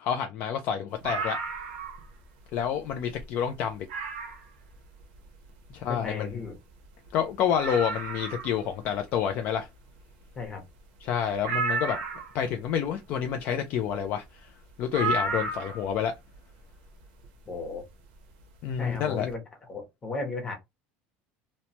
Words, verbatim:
เขาหันมาก็ใส่หัวแตกละแล้วมันมีสกิลต้องจำอีกใช่มันก็ก็วาโลมันมีสกิลของแต่ละตัวใช่ไหมล่ะใช่ครับใช่แล้วมันมันก็แบบไปถึงก็ไม่รู้ตัวนี้มันใช้สกิลอะไรวะรู้ตัวที่อ่าวโดนใส่หัวไปแล้วโอ้ใช่ครับนั่นแหละผมว่ามีปัญหา